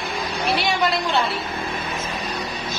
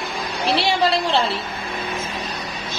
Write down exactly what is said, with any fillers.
Ini yang paling murah, Li.